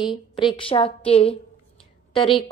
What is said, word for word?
परीक्षा के तरीकों